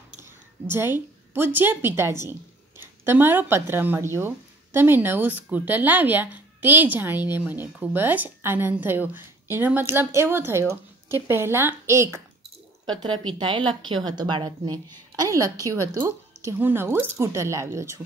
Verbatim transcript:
જય પૂજ્ય પિતાજી, તમારો પત્ર મળ્યો. તમે નવું સ્કૂટર લાવ્યા તે જાણીને મને ખૂબ જ આનંદ થયો. એનો મતલબ એવો થયો કે પહેલાં એક પત્ર પિતાએ લખ્યો હતો બાળકને અને લખ્યું હતું કે હું નવું સ્કૂટર લાવ્યો છું.